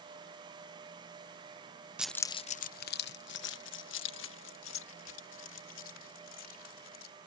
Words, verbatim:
(no speech)